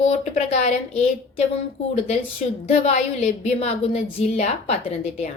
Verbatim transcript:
Report പ്രകാരം ഏറ്റവും കൂടുതൽ ശുദ്ധവായു ലഭ്യമാകുന്ന ജില്ല പത്തനംതിട്ടയാണ്.